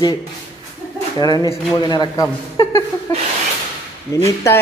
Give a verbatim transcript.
Karena ini semua kena rekam. Minita